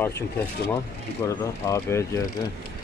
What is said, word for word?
Hakim teslim al. Yukarıda A B C'de